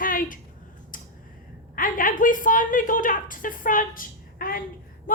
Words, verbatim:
And, and we finally got up to the front, and